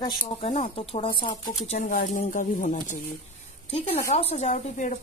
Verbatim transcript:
का शौक है ना, तो थोड़ा सा आपको किचन गार्डनिंग का भी होना चाहिए। ठीक है, लगाओ सजावटी पेड़